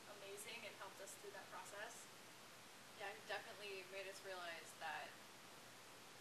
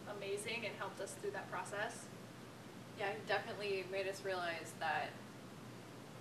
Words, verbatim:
amazing and helped us through that process. Yeah, it definitely made us realize that